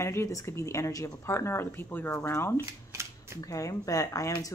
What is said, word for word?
energy. This could be the energy of a partner or the people you're around. Okay, but I am intuitively